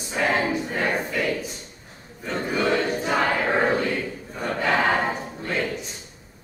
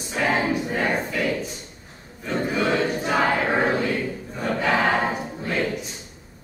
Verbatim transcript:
Spend their fate. The good die early, the bad late.